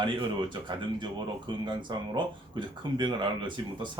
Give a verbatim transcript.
아니 어려웠죠. 가정적으로 건강상으로 그저 큰 병을 앓을 것이 또